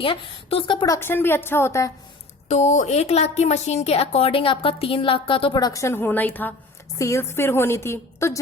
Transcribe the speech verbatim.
हैं, तो उसका प्रोडक्शन भी अच्छा होता है। तो एक लाख की मशीन के अकॉर्डिंग आपका तीन लाख का तो प्रोडक्शन होना ही था, सेल्स फिर होनी थी। तो